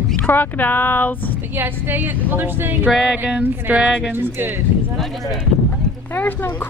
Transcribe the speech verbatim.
Crocodiles. But yeah, stay in, well, they're staying dragons, in dragons. Which is good. There's no